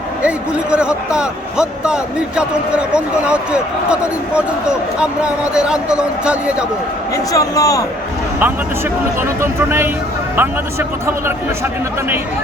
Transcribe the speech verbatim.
এই গুলি করে হত্যা হত্যা নির্যাতন করা বন্ধ না হচ্ছে ততদিন পর্যন্ত আমরা আমাদের আন্দোলন চালিয়ে যাব ইনশাআল্লাহ। বাংলাদেশে কোনো গণতন্ত্র নেই, বাংলাদেশে কথা বলার কোনো স্বাধীনতা নেই।